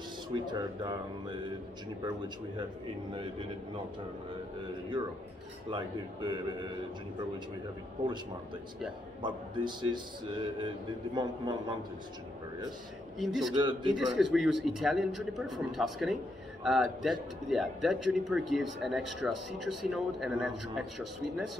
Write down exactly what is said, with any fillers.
sweeter than uh, juniper which we have in, uh, in northern uh, uh, Europe, like the uh, juniper which we have in Polish mountains. Yeah. But this is uh, the, the Mount, Mount Mountains juniper, yes. In this so in this case, we use Italian juniper from mm-hmm. Tuscany. Uh, that yeah, that juniper gives an extra citrusy note and an extra, mm-hmm. extra sweetness. So